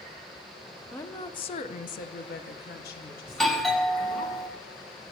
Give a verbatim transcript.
"I'm not certain," said Rebecca conscientiously.